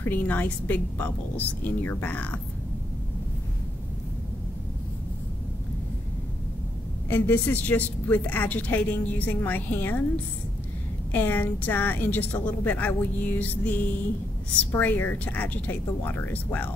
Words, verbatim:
pretty nice big bubbles in your bath. And this is just with agitating using my hands. And uh, in just a little bit I will use the sprayer to agitate the water as well.